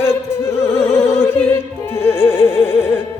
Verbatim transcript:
들일 때